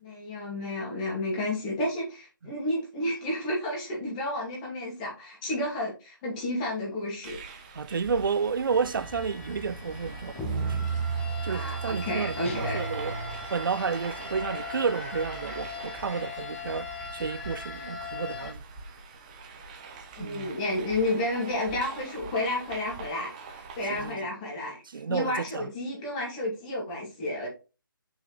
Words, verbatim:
没有没有没有，没关系。但是你你你你不要是，你不要往那方面想，是一个很很平凡的故事。啊，对，因为我我因为我想象力有一点丰富，你知道吗？就是当你听到你这个描述的时候，我脑海里就回想起各种各样的我我看过的恐怖片、悬疑故事、恐怖的样子。嗯，你你别别不要回出回来回来回来回来回来回来，你玩手机跟玩手机有关系。